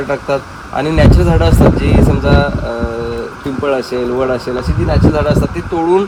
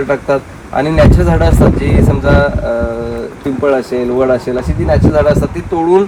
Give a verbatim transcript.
टाकतात आणि नॅचरल झाडं असतात जी समजा पिंपळ असेल, वड असेल, अशी जी नॅचरल झाडं असतात ती तोडून